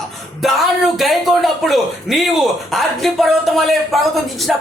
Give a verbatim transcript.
దానిని గైకొన్నప్పుడు నీవు అగ్ని పర్వతం వలె ప్రవర్తించిన